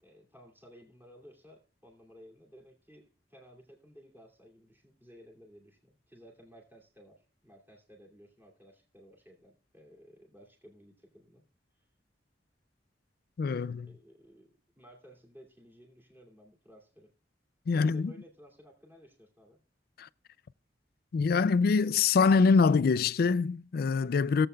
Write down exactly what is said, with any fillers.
E, tamam Saray'ı bunlar alıyorsa on numara yerine demek ki fena bir takım değil Galatasaray gibi düşünüp bize gelebilir diye düşünüyorum. Ki zaten Mertens de var. Mertens de biliyorsun arkadaşlıkları var şeyden. E, Belçika milli takımından. Evet. E, Mertens'in de etkileyeceğini düşünüyorum ben bu transferi. Yani böyle transfer hakkında ne düşünüyorsun abi? Yani bir Sané'nin adı geçti. E, De Bruyne